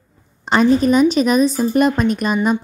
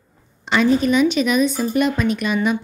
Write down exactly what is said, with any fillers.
அன்றைக்கி லன்ச் ஏதாவது சிம்பிளாக பண்ணிக்கலான்னு தான்